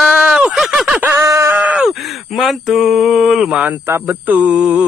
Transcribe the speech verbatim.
Mantul, mantap betul.